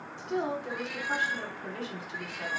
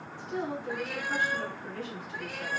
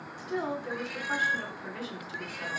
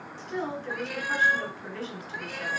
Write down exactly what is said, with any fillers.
Still, there was the question of provisions to be set